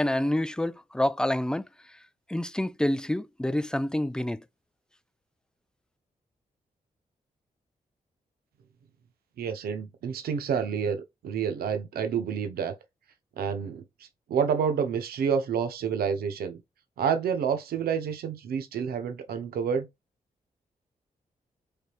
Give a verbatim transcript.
An unusual rock alignment, instinct tells you there is something beneath. Yes, and instincts are real. Real. I I do believe that. And what about the mystery of lost civilization? Are there lost civilizations we still haven't uncovered?